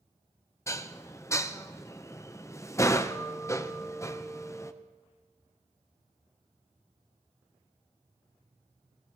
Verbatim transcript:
(no speech)